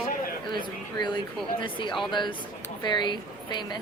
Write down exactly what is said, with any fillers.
It was really cool to see all those very famous